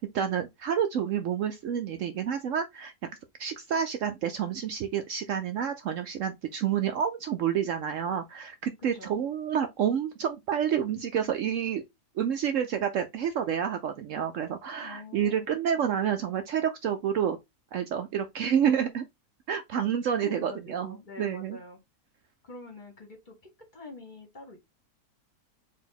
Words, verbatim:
일단은 하루 종일 몸을 쓰는 일이긴 하지만 약간 식사 시간대, 점심 시기 시간이나 저녁 시간대 주문이 엄청 몰리잖아요. 그때 그쵸. 정말 엄청 빨리 움직여서 이 음식을 제가 다 해서 내야 하거든요. 그래서 일을 어. 끝내고 나면 정말 체력적으로 알죠? 이렇게 방전이 되거든요. 방전되죠. 네 네. 맞아요. 그러면은 그게 또 피크 타임이 따로 있